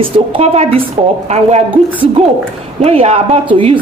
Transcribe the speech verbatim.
is to cover this up and we are good to go when you are about to use